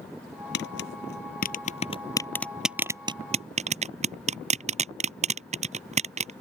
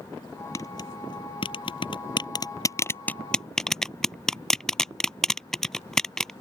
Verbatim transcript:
(no speech)